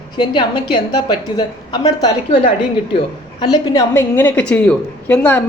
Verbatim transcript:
എൻ്റെ അമ്മയ്ക്ക് എന്താ പറ്റിയത്? അമ്മയുടെ തലയ്ക്ക് വല്ല അടിയും കിട്ടിയോ? അല്ലെ പിന്നെ അമ്മ ഇങ്ങനെയൊക്കെ ചെയ്യുമോ എന്നാ